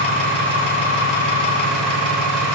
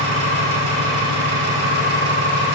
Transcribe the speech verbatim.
(no speech)